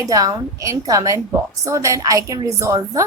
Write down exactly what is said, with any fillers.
down in comment box so that I can resolve the